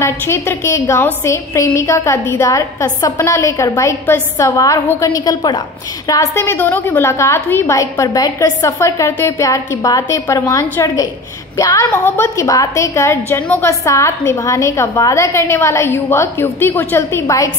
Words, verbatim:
क्षेत्र के गांव से प्रेमिका का दीदार का सपना लेकर बाइक पर सवार होकर निकल पड़ा। रास्ते में दोनों की मुलाकात हुई। बाइक पर बैठकर सफर करते हुए प्यार की बातें परवान चढ़ गई। प्यार मोहब्बत की बातें कर जन्मों का साथ निभाने का वादा करने वाला युवक युवती को चलती बाइक